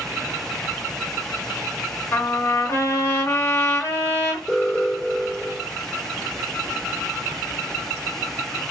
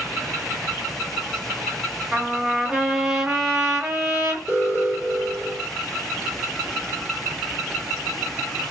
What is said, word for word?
(no speech)